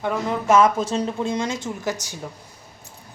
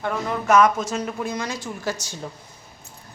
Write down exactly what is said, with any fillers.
কারণ ওর গা প্রচণ্ড পরিমাণে চুলকাচ্ছিল।